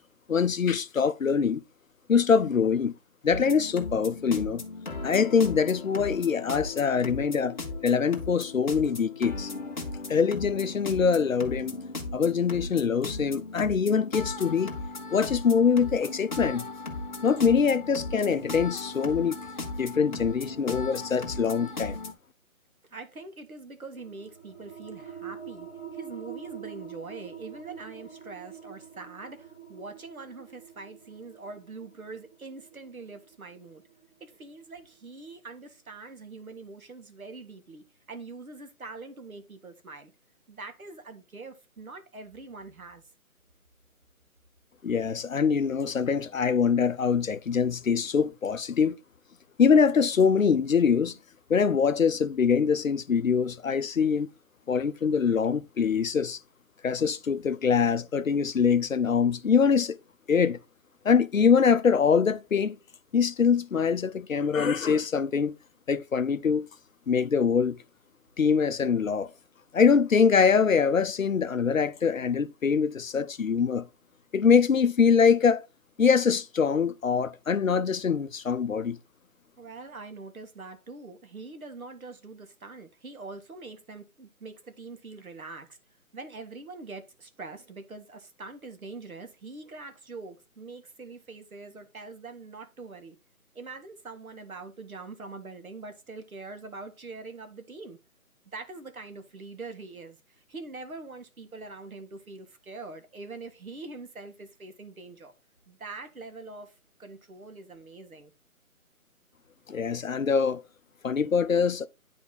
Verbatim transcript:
Once you stop learning, you stop growing. That line is so powerful, you know. I think that is why he has a reminder relevant for so many decades. Early generation lo- loved him, our generation loves him, and even kids today watch his movie with excitement. Not many actors can entertain so many different generation over such long time. I think it is because he makes people feel happy. His movies bring joy. Even when I am stressed or sad, watching one of his fight scenes or bloopers instantly lifts my mood. It feels like he understands human emotions very deeply and uses his talent to make people smile. That is a gift not everyone has. Yes, and you know, sometimes I wonder how Jackie Chan stays so positive. Even after so many injuries, when I watch his behind the scenes videos, I see him falling from the long places, crashes to the glass, hurting his legs and arms, even his head. And even after all that pain, he still smiles at the camera and says something like funny to make the whole team as and laugh. I don't think I have ever seen another actor handle pain with such humor. It makes me feel like uh, he has a strong heart and not just a strong body. Well, I noticed that too. He does not just do the stunt. He also makes them makes the team feel relaxed. When everyone gets stressed because a stunt is dangerous, he cracks jokes, makes silly faces or tells them not to worry. Imagine someone about to jump from a building but still cares about cheering up the team. That is the kind of leader he is. He never wants people around him to feel scared, even if he himself is facing danger. That level of control is amazing. Yes, and the funny part is